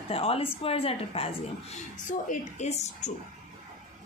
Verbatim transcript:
है, all squares are trapezium, so it is true.